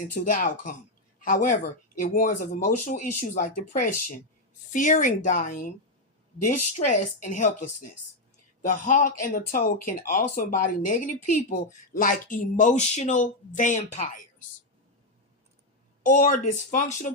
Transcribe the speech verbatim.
into the outcome. However, it warns of emotional issues like depression, fearing dying, distress, and helplessness. The hawk and the toad can also embody negative people like emotional vampires or dysfunctional